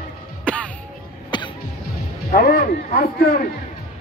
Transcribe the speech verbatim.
এবং আজকের